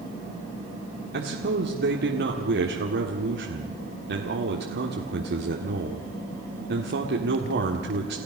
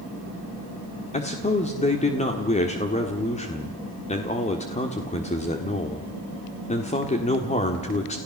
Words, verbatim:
I suppose they did not wish a revolution and all its consequences at Nole, and thought it no harm to extend